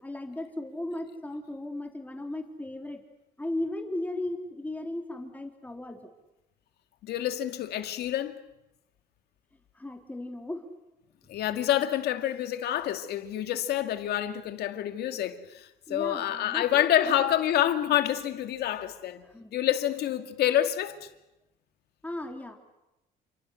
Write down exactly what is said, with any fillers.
I like that so much song so much and one of my favorite. I even hearing hearing sometimes now also. Do you listen to Ed Sheeran? Actually no. Yeah, these are the contemporary music artists. If you just said that you are into contemporary music, so Yeah, I, I but wondered how come you are not listening to these artists then? Do you listen to Taylor Swift? ah yeah.